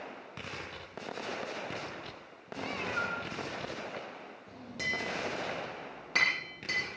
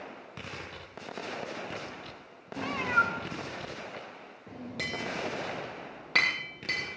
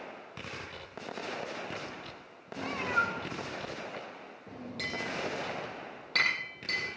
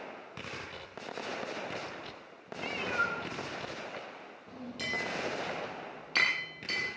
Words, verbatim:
(no speech)